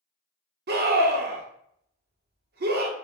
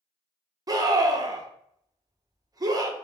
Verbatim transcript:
(no speech)